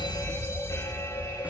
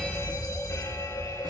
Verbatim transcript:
(no speech)